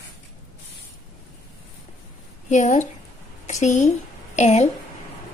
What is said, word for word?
Here three L